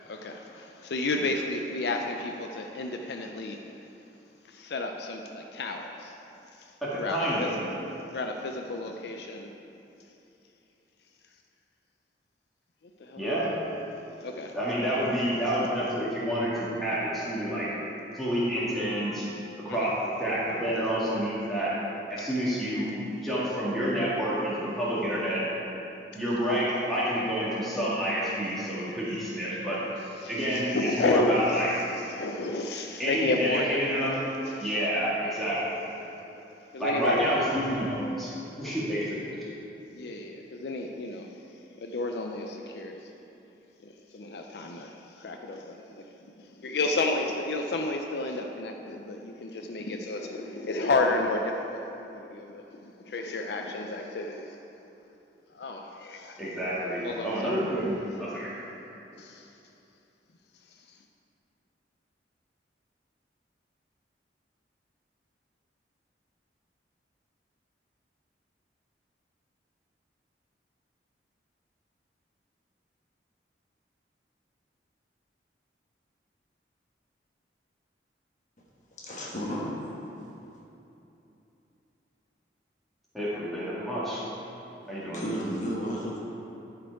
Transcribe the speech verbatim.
Okay. So you would basically be asking people to independently set up some like towers around, a around a physical location. What the hell? Yeah. Okay. I mean, that would be that would definitely if you wanted to have it to like fully end-to-end across the stack, but then it also means that as soon as you jump from your network into the public internet, you're right, I can go into some I S P, so it could be sniffed, but again, it's more about like getting educated enough. Yeah, exactly. Like right now, it's moving nodes, basically. Yeah, yeah, because any, you know, a door's only as secure as you know, someone has time to crack it open. You'll some you'll some way still end up connected, but you can just make it so it's it's harder and more difficult to trace your actions, activities. Oh. Exactly. Hold on. Oh, okay. Hey, pretty much. How you doing?